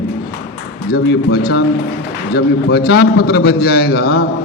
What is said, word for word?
जब ये पहचान जब ये पहचान पत्र बन जाएगा